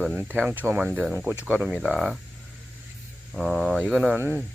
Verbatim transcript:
태양초 만든 고춧가루입니다. 어, 이거는